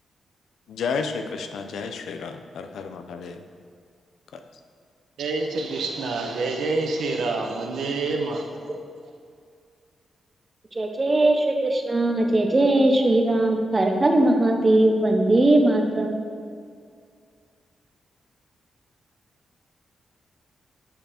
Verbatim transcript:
जय श्री कृष्ण, जय श्री राम, हर हर महादेव। जय श्री कृष्ण, जय जय श्री राम, वंदे मातरम। जय जय श्री कृष्ण, जय जय श्री राम, हर हर महादेव, वंदे मातरम।